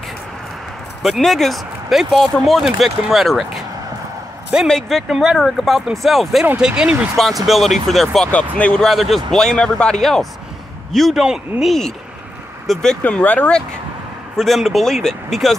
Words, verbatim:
But niggas, they fall for more than victim rhetoric. They make victim rhetoric about themselves. They don't take any responsibility for their fuck-ups, and they would rather just blame everybody else. You don't need the victim rhetoric for them to believe it, because